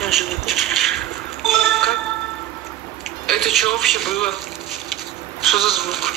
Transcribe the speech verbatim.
на животу. Как? Это что вообще было? Что за звук?